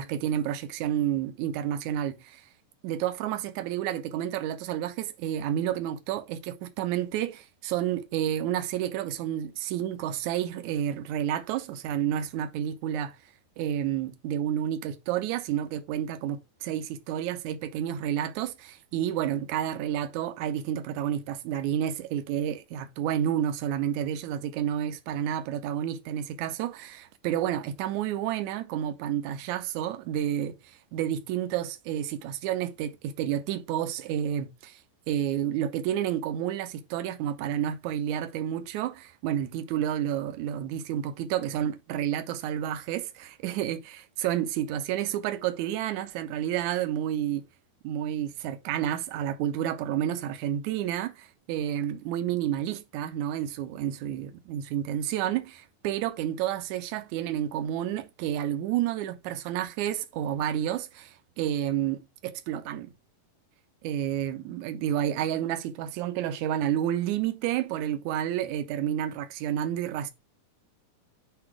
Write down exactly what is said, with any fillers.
que tienen proyección internacional. De todas formas, esta película que te comento, Relatos Salvajes, eh, a mí lo que me gustó es que justamente son eh, una serie, creo que son cinco o seis eh, relatos, o sea, no es una película eh, de una única historia, sino que cuenta como seis historias, seis pequeños relatos, y bueno, en cada relato hay distintos protagonistas. Darín es el que actúa en uno solamente de ellos, así que no es para nada protagonista en ese caso, pero bueno, está muy buena como pantallazo de, de distintas eh, situaciones, te, estereotipos, eh, eh, lo que tienen en común las historias, como para no spoilearte mucho. Bueno, el título lo, lo dice un poquito, que son relatos salvajes. Eh, son situaciones súper cotidianas, en realidad, muy, muy cercanas a la cultura, por lo menos argentina, eh, muy minimalistas, ¿no? en su, en su, en su intención, pero que en todas ellas tienen en común que alguno de los personajes, o varios, eh, explotan. Eh, digo, hay, hay alguna situación que los llevan a algún límite por el cual eh, terminan reaccionando y